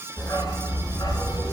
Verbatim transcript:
(no speech)